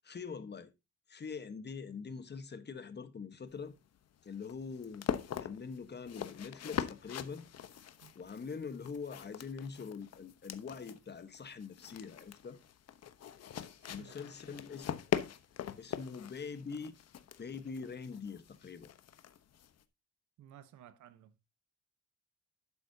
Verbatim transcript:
في والله. في عندي عندي مسلسل كده حضرته من فترة، اللي هو عاملينه كانوا نتفلكس تقريبا، وعاملينه اللي هو عايزين ينشروا ال- ال- الوعي بتاع الصحة النفسية، عرفتها؟ مسلسل اسمه اسمه بيبي بيبي ريندير تقريبا. ما سمعت عنه.